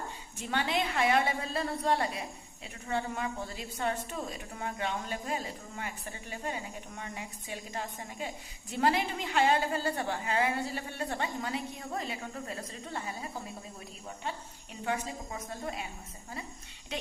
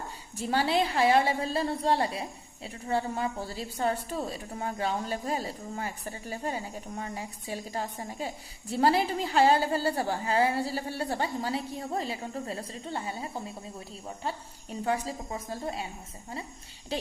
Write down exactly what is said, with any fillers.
যিমানে হায়াৰ লেভেললৈ নোযোৱা লাগে এটো ধৰা তোমাৰ পজিটিভ চাৰ্জটো এটো তোমাৰ গ্ৰাউন্ড লেভেল এটো তোমাৰ এক্সেলেট লেভেল এনেকে তোমাৰ নেক্সট চেল কিটা আছে এনেকে যিমানে তুমি হায়াৰ লেভেললৈ যাবা হায়াৰ এনাৰ্জি লেভেললৈ যাবা হিমানে কি হ'ব ইলেক্ট্ৰনটো ভেলোচিটিটো লাহে লাহে কমি কমি গৈ থাকিব অৰ্থাৎ ইনভাৰ্সলি প্ৰপৰ্শনাল টু n হৈছে মানে